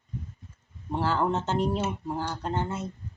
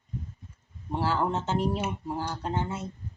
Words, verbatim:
Mga aw na ta ninyo, mga kananay.